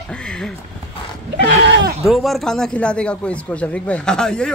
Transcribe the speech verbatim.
दो बार खाना खिला देगा कोई इसको शफीक भाई।